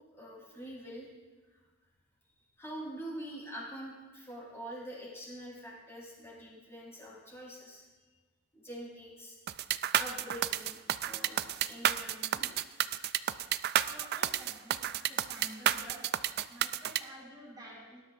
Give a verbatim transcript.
uh, free will, how do we account for all the external factors that influence our choices? Genetics, upbringing, uh, environment. What is scientists to handle the? My friend argued that the